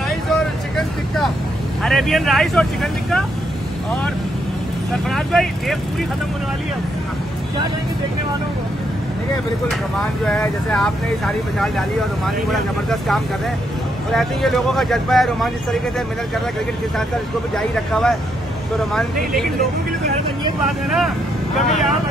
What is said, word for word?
Rice और chicken tikka, Arabian rice और chicken tikka. और सरफराज भाई देर पूरी खत्म होने वाली है, क्या कहेंगे देखने वालों को? देखिए बिल्कुल सामान जो है जैसे आपने सारी मसाल डाली और रोमान भी बड़ा जबरदस्त काम कर रहे हैं और ऐसे ही लोगों का जज्बा है। रोमान जिस तरीके से मेहनत कर रहा है क्रिकेट के साथ साथ इसको भी जारी रखा हुआ है तो रोमान नहीं, लेकिन लोगों के लिए ये बात है ना कभी आप